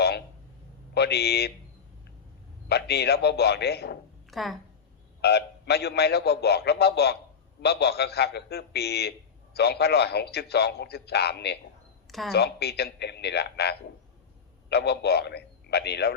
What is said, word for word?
องพอดีบัดนี้แล้วบ่บอกเด้ค่ะเอ่อมาอยู่ไหมแล้วบ่บอกแล้วมาบอกมาบอกคักๆก็คือปีสองพันห้าร้อยหกสิบสอง หกสิบสามเนี่ยสองปีเต็มๆนี่แหละนะแล้วบ่บอกเนี่ยบัดนี้แล้ว